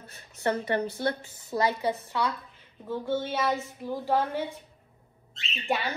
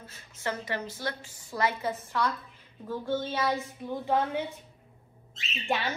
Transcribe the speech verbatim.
sometimes looks like a sock, googly eyes glued on it. Down